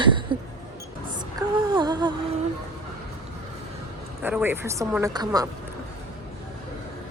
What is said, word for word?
Let's go. Gotta wait for someone to come up.